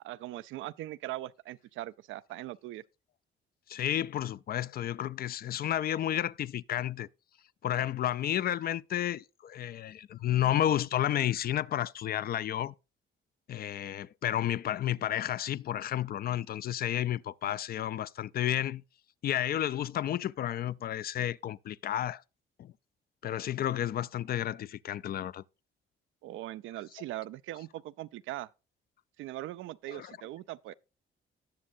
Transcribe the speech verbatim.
como decimos aquí en Nicaragua, está en tu charco, o sea, está en lo tuyo. Sí, por supuesto, yo creo que es, es una vida muy gratificante. Por ejemplo, a mí realmente eh, no me gustó la medicina para estudiarla yo, eh, pero mi, mi pareja sí, por ejemplo, ¿no? Entonces ella y mi papá se llevan bastante bien y a ellos les gusta mucho, pero a mí me parece complicada. Pero sí creo que es bastante gratificante, la verdad. Oh, entiendo. Sí, la verdad es que es un poco complicada. Sin embargo, como te digo, si te gusta, pues